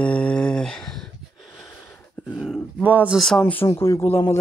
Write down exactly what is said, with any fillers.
Ee, bazı Samsung uygulamaları